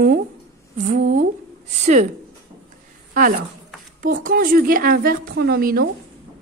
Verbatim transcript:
nous, vous, ce. Alors, pour conjuguer un verbe pronominaux,